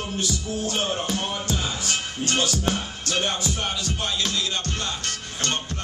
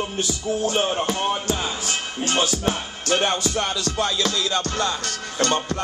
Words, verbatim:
From the school of the hard knocks, we must not let outsiders violate our blocks. And my